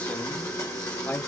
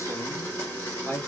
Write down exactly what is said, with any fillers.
I